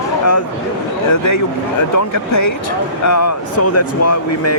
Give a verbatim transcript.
uh, they uh, don't get paid, uh, so that's why we make